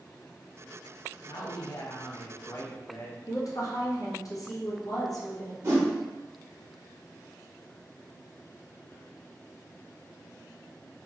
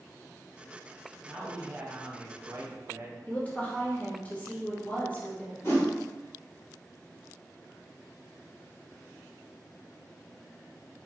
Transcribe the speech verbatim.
He looked behind him to see who it was who had been attacked.